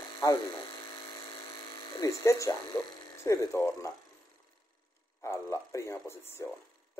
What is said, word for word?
al nudo. Rischiacciando si ritorna alla prima posizione.